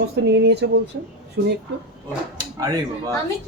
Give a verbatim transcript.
সমস্ত নিয়ে নিয়েছে বলছেন, শুনি একটু। আরে বাবা,